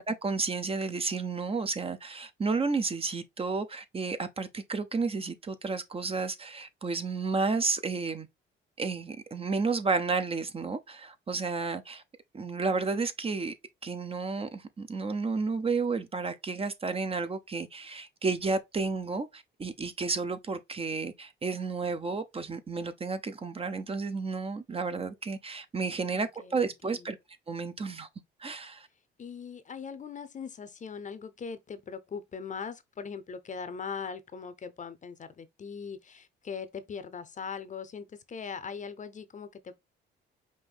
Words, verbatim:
la conciencia de decir: "No, o sea, no lo necesito, eh, aparte creo que necesito otras cosas, pues, más, eh eh, menos banales", ¿no? O sea, mm, la verdad es que que no no no no veo el para qué gastar en algo que que ya tengo y y que solo porque es nuevo, pues, m me lo tenga que comprar. Entonces, no, la verdad que me genera culpa Okey, después, entiendo. pero en el momento no. ¿Y hay alguna sensación, algo que te preocupe más? Por ejemplo, quedar mal, como que puedan pensar de ti, que te pierdas algo. ¿Sientes que hay algo allí como que te